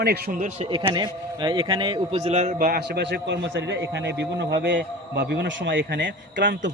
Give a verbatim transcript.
অনেক সুন্দর। এখানে এখানে উপজেলার বা আশেপাশের কর্মচারীরা এখানে বিভিন্নভাবে বা বিভিন্ন সময় এখানে ক্লান্ত